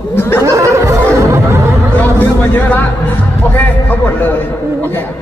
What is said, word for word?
เราเลือกมาเยอะละโอเคเขาหมดเลยโอเค